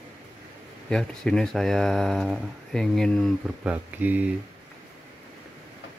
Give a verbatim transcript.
Ya, di sini saya ingin berbagi